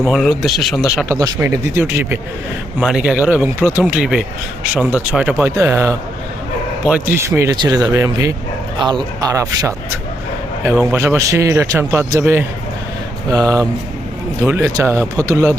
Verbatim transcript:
মহলের উদ্দেশ্যে সন্ধ্যা সাতটা দশ মিনিটে দ্বিতীয় ট্রিপে মানিক এগারো এবং প্রথম ট্রিপে সন্ধ্যা ছয়টা পঁয়ত্রিশ মিনিটে ছেড়ে যাবে এমভি আল আরাফ সাত এবং পাশাপাশি রেড সানপাত যাবে ফতুল্লা